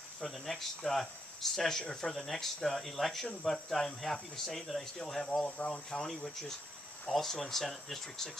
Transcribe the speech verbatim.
for the next uh, session or for the next uh, election, but I'm happy to say that I still have all of Brown County, which is also in Senate District six